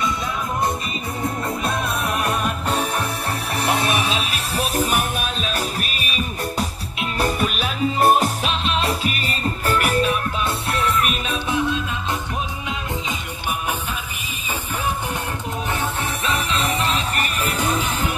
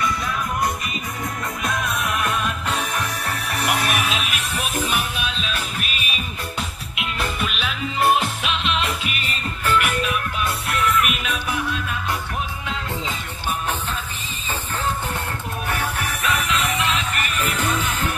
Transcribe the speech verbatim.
Mga haliko't mga lambing, inuulan mo sa akin. Pinapakyo, pinapahana ako ng iyong mga karilyo.